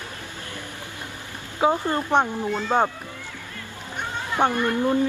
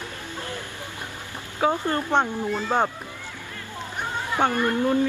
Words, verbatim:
ก็คือฝั่งนู้นแบบฝั่งนู้นนุ่น